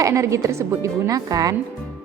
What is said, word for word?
energi tersebut digunakan,